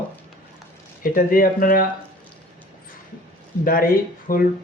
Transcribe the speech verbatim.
এটা দিয়ে আপনারা দাড়ি ফুল